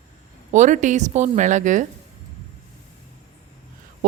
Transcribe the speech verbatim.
ஒரு டீஸ்பூன் மிளகு,